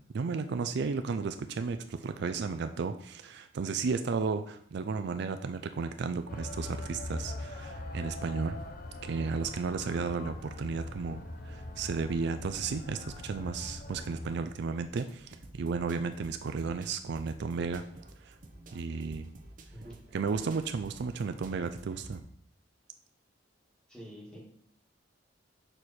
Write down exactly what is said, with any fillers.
Yo me la conocía y cuando la escuché me explotó la cabeza, me encantó. Entonces sí he estado de alguna manera también reconectando con estos artistas en español, que a los que no les había dado la oportunidad como se debía. Entonces sí, he estado escuchando más música en español últimamente. Y bueno, obviamente mis corridones con Netón Vega. Y que me gustó mucho, me gustó mucho Netón Vega. ¿A ti te gusta? Sí, sí.